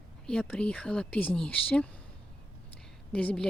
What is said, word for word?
Я приїхала пізніше, десь біля